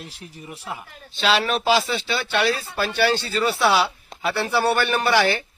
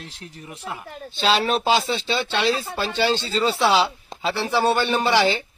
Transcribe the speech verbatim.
ऐंशी झिरो सहा शहाण्णव पासष्ट चाळीस पंच्याऐंशी झिरो सहा हा त्यांचा मोबाईल नंबर आहे.